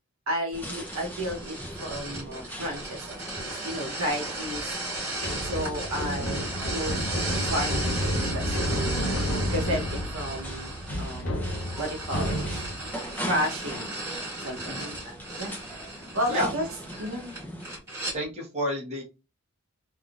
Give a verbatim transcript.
I I build it from uh, branches of trees, you know, dried trees. So I put farming just to prevent it from um, what do you call it, crashing, something like that. Yeah. Well, I Yeah. guess you know. Thank you for the